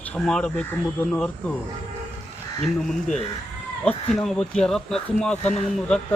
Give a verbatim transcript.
ಮಾಡಬೇಕೆಂಬುದನ್ನು ಅರಿತು ಇನ್ನು ಮುಂದೆ ಹಸ್ತಿನಾವತಿಯ ರತ್ನ ಸಿಂಹಾಸನವನ್ನು ರಕ್ತ